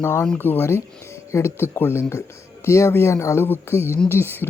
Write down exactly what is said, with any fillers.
நான்கு வரை எடுத்துக்கொள்ளுங்கள். தேவையான அளவுக்கு இஞ்சி சிறு